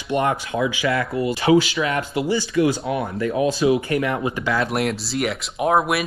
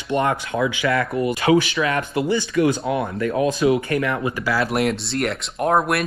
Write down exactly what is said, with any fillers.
blocks, hard shackles, toe straps, the list goes on. They also came out with the Badlands Z X R winch.